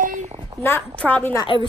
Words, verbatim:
Not probably not every